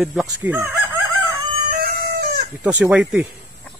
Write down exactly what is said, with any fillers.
Black skin. Ito si Whitey.